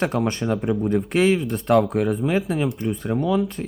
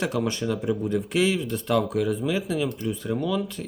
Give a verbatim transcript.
Така машина прибуде в Київ з доставкою і розмитненням, плюс ремонт